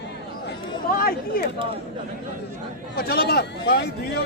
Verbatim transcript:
ਓ ਚਲੋ ਬਾ ਪਾਣੀ ਦਿਓ